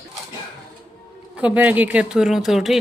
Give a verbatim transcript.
కొబ్బరికాయ తురుముతోటి